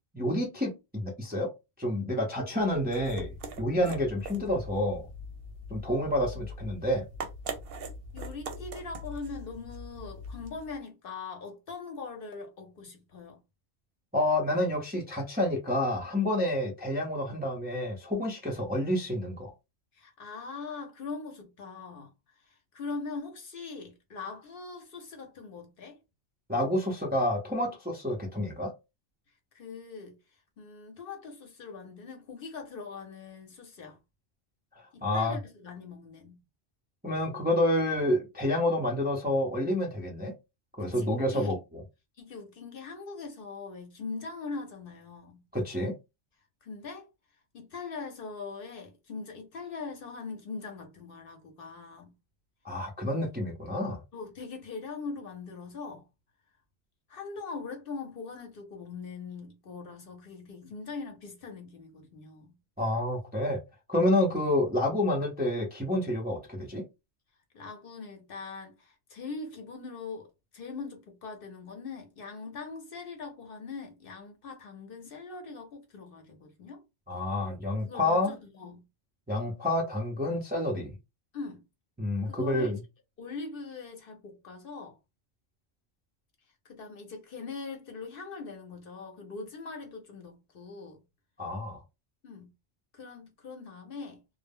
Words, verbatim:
요리 팁 있나 있어요? 좀 내가 자취하는데 요리하는 게 좀 힘들어서 좀 도움을 받았으면 좋겠는데. 요리 팁이라고 하면 너무 광범위하니까 어떤 거를 얻고 싶어요? 어 나는 역시 자취하니까 한 번에 대량으로 한 다음에 소분시켜서 얼릴 수 있는 거. 아, 그런 거 좋다. 그러면 혹시 라구 소스 같은 거 어때? 라구 소스가 토마토 소스 계통인가? 그, 음, 토마토 소스로 만드는 고기가 들어가는 소스야. 아, 이탈리아에서 많이 먹는. 그러면 그거를 대량으로 만들어서 얼리면 되겠네? 그래서 그치, 녹여서 이게, 먹고. 이게 웃긴 게 한국에서 왜 김장을 하잖아요. 그치? 근데 이탈리아에서의 김장, 이탈리아에서 하는 김장 같은 거야, 라구가. 아, 그런 느낌이구나. 어, 되게 대량으로 만들어서 한동안 오랫동안 보관해두고 먹는 거라서 그게 되게 김장이랑 비슷한 느낌이거든요. 아, 그래. 그러면은 그 라구 만들 때 기본 재료가 어떻게 되지? 라구는 일단 제일 기본으로 제일 먼저 볶아야 되는 거는 양당 셀이라고 하는 양파, 당근, 샐러리가 꼭 들어가야 되거든요. 아, 그걸 먼저 양파, 넣어. 양파, 당근, 샐러리. 응. 음, 그거를 그걸 이제 올리브유에 잘 볶아서 그다음에 이제 걔네들로 향을 내는 거죠. 그 로즈마리도 좀 넣고, 아, 음, 그런 그런 다음에